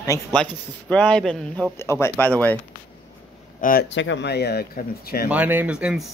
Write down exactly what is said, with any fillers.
Thanks, like and subscribe, and hope. Oh, by, by the way, uh, check out my uh, cousin's channel. My name is Ins.